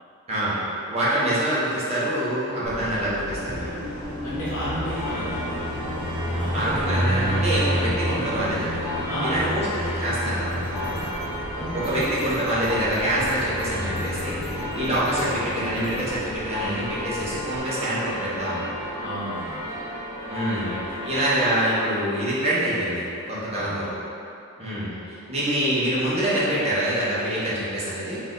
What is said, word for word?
ఆ! వాటిని నిజంగా గుర్తిస్తారు. అబద్ధాన్ని ఎలా గుర్తిస్తారిక్కడ? అంటే ఆరోగ్యపరంగా ఆరోగ్యపరంగా అంటే ఒక వ్యక్తి గుండె బాలేదు. ఆ! ఇలాంటి పోస్టులన్నీ చేస్తున్నారనమాట. ఒక వ్యక్తి గుండె బాలేదు ఇలాగ క్యాన్సర్ అని చెప్పేసని చెప్పేసి, ఈ డాక్టర్ సర్టిఫికేట్ గాని, మెడికల్ సర్టిఫికేట్ గాని అయన్నీ పెట్టేసేసి ఫోన్‌పే స్కానర్ ఒకటి పెడతా ఉన్నారు. ఆ! హ్మ్. ఇలాగా ఇప్పుడు ఇది ట్రెండ్ అయిపోయింది కొంతకాలం వరకు. హ్మ్. దీన్ని మీరు ముందుగా కనిపెట్టారా? ఇలాగ ఫేక్ అని చెప్పేసనేది?